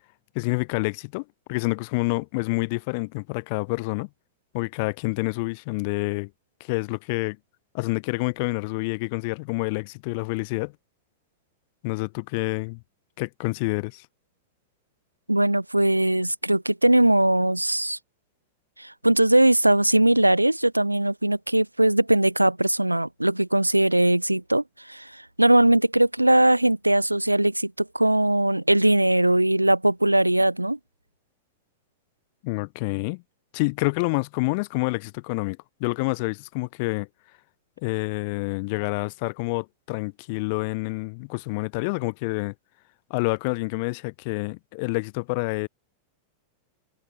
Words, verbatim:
¿Qué significa el éxito? Porque siento que es como no, es muy diferente para cada persona, o que cada quien tiene su visión de qué es lo que, hacia dónde quiere como encaminar su vida y qué considera como el éxito y la felicidad. No sé tú qué, qué consideres. Bueno, pues creo que tenemos puntos de vista similares. Yo también opino que pues depende de cada persona lo que considere éxito. Normalmente creo que la gente asocia el éxito con el dinero y la popularidad, ¿no? Ok. Sí, creo que lo más común es como el éxito económico. Yo lo que más he visto es como que eh, llegar a estar como tranquilo en, en cuestión monetaria. O sea, como que hablaba con alguien que me decía que el éxito para él